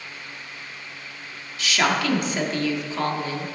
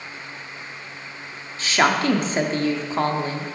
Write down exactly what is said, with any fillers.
"Shocking!" said the youth calmly.